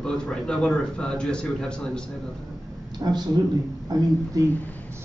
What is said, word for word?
both right. And I wonder if uh, Jesse would have something to say about that. Absolutely. I mean, the